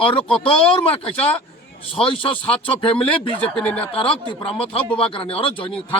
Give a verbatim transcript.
Orno kotor ma kaisa ছয়শ সাতশ family BJP নেতারক Tripura মথাও বুবাগ্রানি or joining